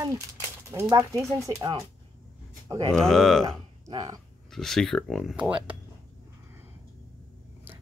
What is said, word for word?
Bring back decency. Oh. Okay. Uh-huh. No. No. It's a secret one. Flip.